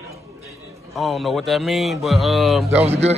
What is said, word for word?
I don't know what that means, but um, that was a good.